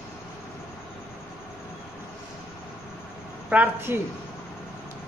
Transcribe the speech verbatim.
প্রার্থী